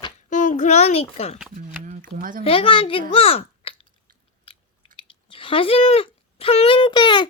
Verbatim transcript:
어, 그러니까. 음, 동화정. 그래가지고, 자신, 성인 때